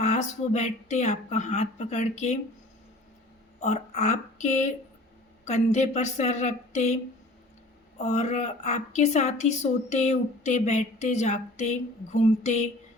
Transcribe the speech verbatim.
पास वो बैठते, आपका हाथ पकड़ के, और आपके कंधे पर सर रखते और आपके साथ ही सोते, उठते, बैठते, जागते, घूमते,